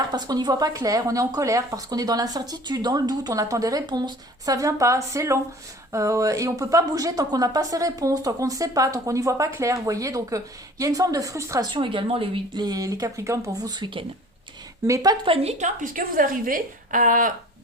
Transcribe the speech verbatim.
parce qu'on n'y voit pas clair, on est en colère, parce qu'on est dans l'incertitude, dans le doute, on attend des réponses, ça vient pas, c'est lent, euh, et on peut pas bouger tant qu'on n'a pas ces réponses, tant qu'on ne sait pas, tant qu'on n'y voit pas clair, vous voyez, donc euh, il y a une forme de frustration également, les, les, les Capricornes, pour vous ce week-end. Mais pas de panique, hein, puisque vous arrivez à